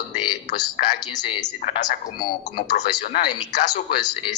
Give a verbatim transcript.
donde pues cada quien se, se traza como, como profesional. En mi caso, pues eh,